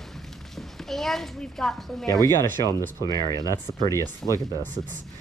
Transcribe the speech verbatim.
And we've got plumeria. Yeah, we got to show them this plumeria. That's the prettiest. Look at this. It's